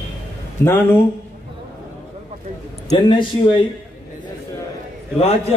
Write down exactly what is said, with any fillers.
ನಾನು N S you I ರಾಜ್ಯ